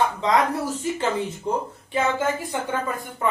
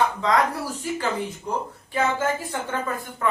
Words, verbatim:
बाद में उसी कमीज को क्या होता है कि सत्रह प्रतिशत